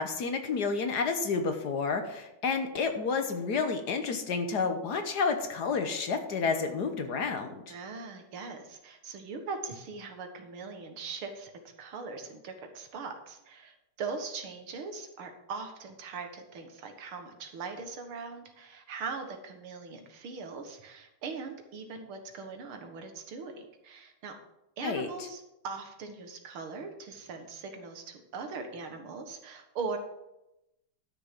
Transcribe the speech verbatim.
I've seen a chameleon at a zoo before, and it was really interesting to watch how its colors shifted as it moved around. Ah, yes. So you got to see how a chameleon shifts its colors in different spots. Those changes are often tied to things like how much light is around, how the chameleon feels, and even what's going on or what it's doing. Now, Right. animals often use color to send signals to other animals or